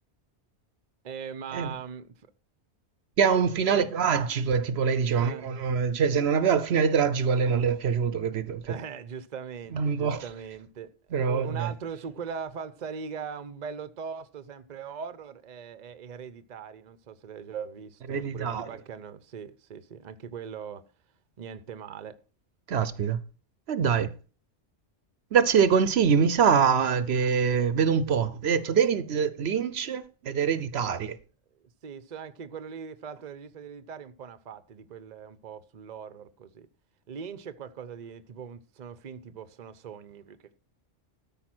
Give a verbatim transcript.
Eh, Eh, ma f- che ha un finale tragico e tipo lei diceva eh, no, no, cioè se non aveva il finale tragico a lei non le è piaciuto, capito? Cioè, eh, giustamente, un po', giustamente. però Un vabbè. altro su quella falsariga, un bello tosto, sempre horror, è, è Ereditari, non so se l'hai già visto, pure di Ereditario. qualche anno. Sì, sì, sì, anche quello niente male. Caspita. E dai. Grazie dei consigli, mi sa che vedo un po'. Hai detto David Lynch ed Ereditarie. Sì, so- anche quello lì, fra l'altro, il regista di Ereditari è un po' una fatte, di quel un po' sull'horror così. Lynch è qualcosa di tipo, un- sono film tipo, sono sogni più che